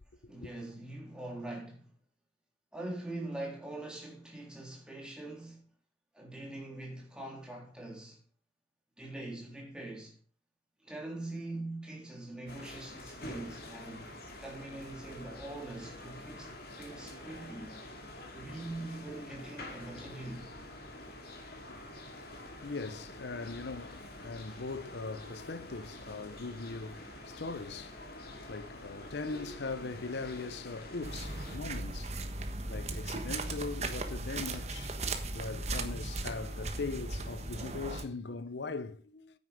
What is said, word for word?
Yes, you are right. I feel like ownership teaches patience, uh, dealing with contractors, delays, repairs. Tenancy teaches negotiation skills and conveniencing the owners to fix things quickly, we even getting a better deal. Yes, and you know, and both uh, perspectives uh, give you stories. Like uh, tenants have a hilarious uh, oops moments, like accidental water damage, while owners have the tales of liquidation gone wild.